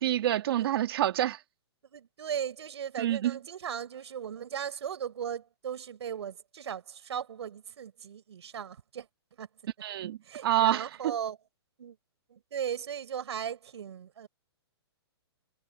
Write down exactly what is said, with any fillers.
第一个重大的挑战。对，就是反正经常就是我们家所有的锅都是被我至少烧糊过一次及以上这样子。嗯啊，然后嗯，对，所以就还挺呃。